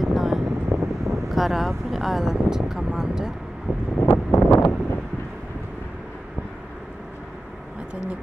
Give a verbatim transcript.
Karaval Island команды. Это не